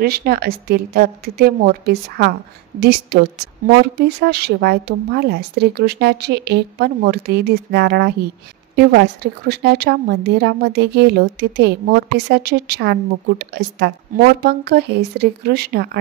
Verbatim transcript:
कृष्ण असतील तर तिथे मोरपीस हा दिसतोच. मोरपिसाशिवाय तुम्हाला श्रीकृष्णाची एक पण मूर्ती दिसणार नाही. किंवा श्रीकृष्णाच्या मंदिरामध्ये गेलो तिथे मोरपिसाचे छान मुकुट असतात. मोरपंख हे श्रीकृष्ण